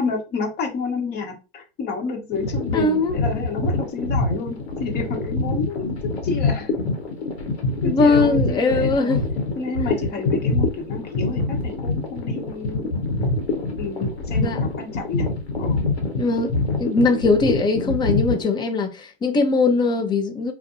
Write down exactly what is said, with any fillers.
Nó nó tạch môn âm nhạc, nó được dưới trung bình, Ừm. thế là nó mất học sinh giỏi luôn, chỉ vì một cái môn rất chi là rất chi là ôn Vâng, thi như thế ừ. thôi. Nên mà chị thấy mấy cái môn, kiểu, năng khiếu thì các thầy cô cũng không nên, ừm, xem là Dạ. quá quan trọng nhỉ? Ờ. Ờ, ừm, năng khiếu thì ấy không phải nhưng mà trường em là những cái môn, ơ, ví dụ như